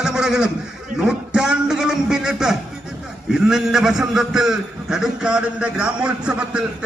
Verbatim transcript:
തലമുറകളും നൂറ്റാണ്ടുകളും പിന്നിട്ട് ഇന്നിന്റെ വസന്തത്തിൽ തടിക്കാടിന്റെ ഗ്രാമോത്സവത്തിൽ